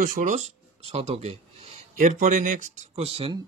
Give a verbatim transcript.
ষোড়শ শতকে। এরপরে নেক্সট কোশ্চেন,